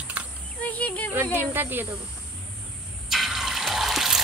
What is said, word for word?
এবার ডিমটা দিয়ে দেবো।